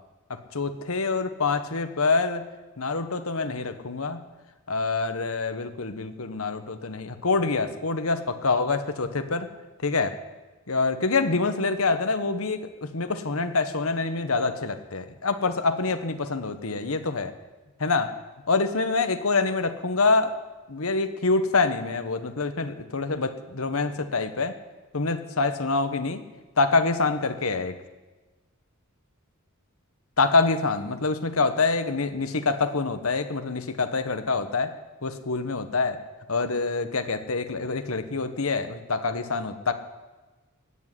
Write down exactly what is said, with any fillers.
अब चौथे और पांचवे पर नारुतो तो मैं नहीं रखूंगा, और बिल्कुल बिल्कुल नारुतो तो नहीं, कोड गियास कोड गियास पक्का होगा इस पे चौथे पर, ठीक है। और क्योंकि यार डीमन स्लेयर क्या आता है ना, वो भी एक मेरे को शोनेन शोनेन एनिमे ज़्यादा अच्छे लगते हैं। अब पर्स, अपनी अपनी पसंद होती है, ये तो है है ना। और इसमें मैं एक और एनिमे रखूंगा यार, ये क्यूट सा एनिमे है बहुत, मतलब इसमें थोड़ा सा रोमांस टाइप है, तुमने शायद सुना हो कि नहीं, ताकागी-सान करके है एक, ताकागी-सान। मतलब इसमें क्या होता है, एक निशिकाता कुन होता है, एक मतलब निशिकाता एक लड़का होता है, वो स्कूल में होता है, और क्या कहते हैं, एक, एक लड़की होती है ताकागी-सान, तक